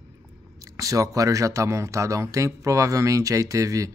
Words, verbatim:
seu aquário já está montado há um tempo, provavelmente aí teve